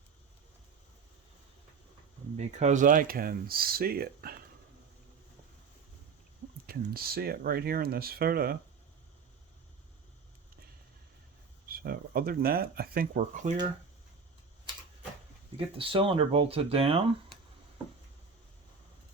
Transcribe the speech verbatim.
because I can see it. I can see it right here in this photo. So other than that, I think we're clear. You get the cylinder bolted down.